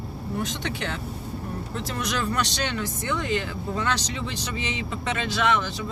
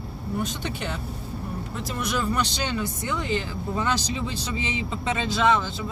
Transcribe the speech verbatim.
Ну що таке? Потім вже в машину сіли, бо вона ж любить, щоб я її попереджала, щоб